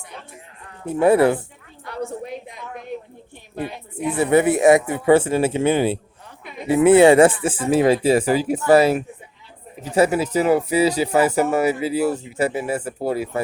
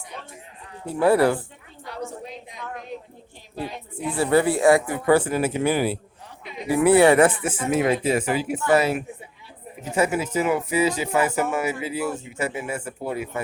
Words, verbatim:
He might have. I was away that day when he came by. He, he's a very active person in the community. Okay. The me, uh, that's this is me right there. So you can find, if you type in external affairs, you'll find some of my videos. If you type in that support, you find